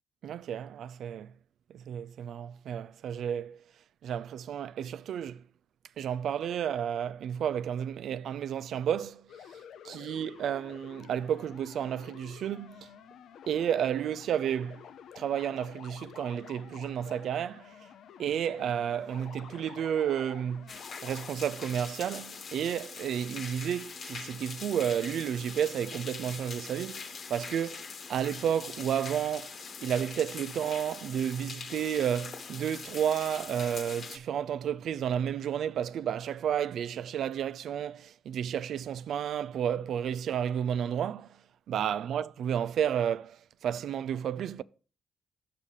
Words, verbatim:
Ok, ah, c'est c'est c'est marrant. Mais ouais, ça j'ai j'ai l'impression et surtout je- j'en parlais euh, une fois avec un de mes, un de mes anciens boss qui euh, à l'époque où je bossais en Afrique du Sud et euh, lui aussi avait travaillé en Afrique du Sud quand il était plus jeune dans sa carrière et euh, on était tous les deux euh, responsables commerciaux et, et il me disait que c'était fou, euh, lui le G P S avait complètement changé sa vie parce que à l'époque ou avant il avait peut-être le temps de visiter euh, deux, trois euh, différentes entreprises dans la même journée parce que bah, à chaque fois il devait chercher la direction, il devait chercher son chemin pour, pour réussir à arriver au bon endroit. Bah, moi je pouvais en faire euh, facilement deux fois plus